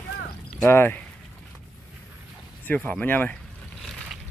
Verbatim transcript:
Đây, siêu phẩm anh em ơi.